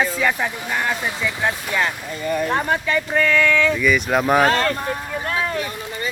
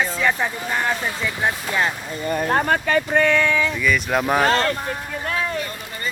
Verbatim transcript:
Gracias sa nga sa gracias. Salamat kay pre. Sige, salamat.